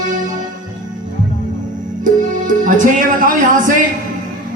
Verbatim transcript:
अच्छा ये बताओ यहाँ से